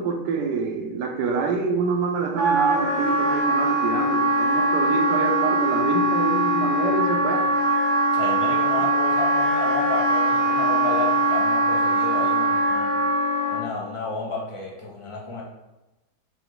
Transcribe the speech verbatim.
porque la quebrada ahí uno no la está nada, aquí no hay nada tirando. Como proyecto ahí al par de la vista de una manera y se fue. Sí, mire que nosotros usamos una bomba, una bomba eléctrica, hemos conseguido ahí un, una, una bomba que, que unió con el,